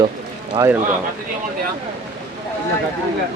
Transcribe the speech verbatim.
ஆயிரம் ரூபா.